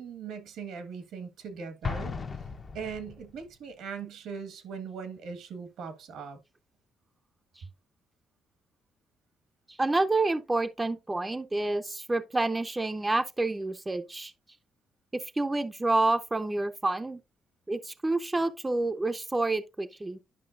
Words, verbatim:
mixing everything together, and it makes me anxious when one issue pops up. Another important point is replenishing after usage. If you withdraw from your fund, it's crucial to restore it quickly.